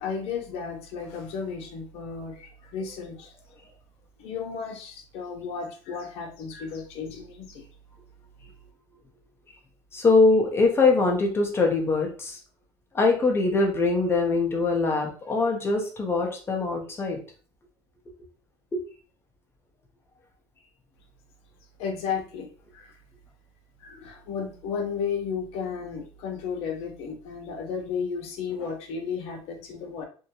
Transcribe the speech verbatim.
I guess that's like observation for research. You must uh, watch what happens without changing anything. So, if I wanted to study birds, I could either bring them into a lab or just watch them outside. Exactly. With one way you can control everything, and the other way you see what really happens in the world.